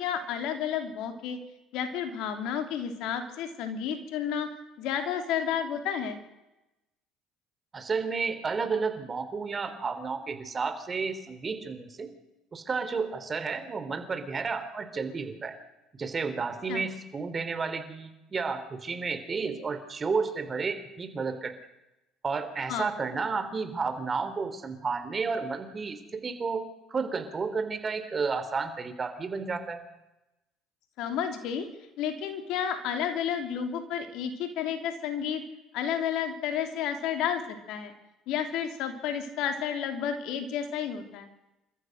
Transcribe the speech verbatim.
क्या अलग-अलग मौके या फिर भावनाओं के हिसाब से संगीत चुनना ज़्यादा असरदार होता है? असल में अलग-अलग मौकों या भावनाओं के हिसाब से संगीत चुनने से उसका जो असर है वो मन पर गहरा और जल्दी होता है। जैसे उदासी अच्छा, में सुकून देने वाले गीत या खुशी में तेज और जोश से भरे गीत मदद करते हैं। और ऐसा हाँ, करना आपकी भावनाओं को संभालने और मन की स्थिति को खुद कंट्रोल करने का एक अ, आसान तरीका भी बन जाता है। समझ गई। लेकिन क्या अलग-अलग लोगों पर एक ही तरह का संगीत अलग-अलग तरह से असर डाल सकता है? या फिर सब पर इसका असर लगभग एक जैसा ही होता है?